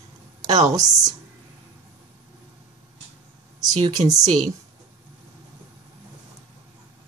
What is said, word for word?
else so you can see.